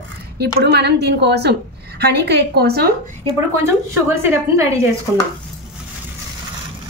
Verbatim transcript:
ఇప్పుడు మనం దీనికోసం హనీ కేక్ కోసం ఇప్పుడు కొంచెం షుగర్ సిరప్ని రెడీ చేసుకుందాం.